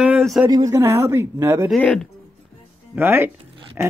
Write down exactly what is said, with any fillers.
Uh, said he was going to help me. Never did. Right? And